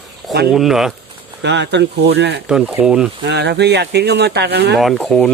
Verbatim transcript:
คูนเหรออ่าต้นคูนแหละต้นคูนอ่าถ้าพี่อยากกินก็มาตัดเอานะบอนคูน